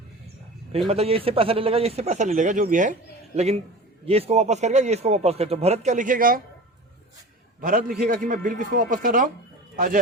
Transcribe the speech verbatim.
कहीं मतलब ये इससे पैसा ले लेगा, ये इससे पैसा ले लेगा, जो भी है, लेकिन ये इसको वापस करेगा, ये इसको वापस कर। तो भरत क्या लिखेगा? भरत लिखेगा कि मैं बिल किसको वापस कर रहा हूँ? अजय।